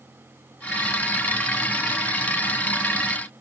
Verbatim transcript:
(no speech)